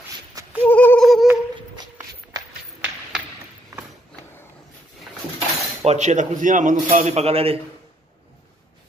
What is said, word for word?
Ó, a tia da cozinha manda um salve aí pra galera aí.